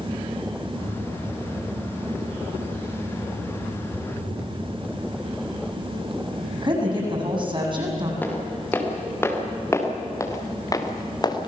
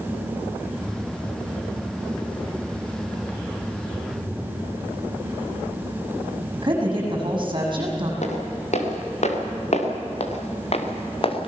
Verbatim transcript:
Could they get the whole subject on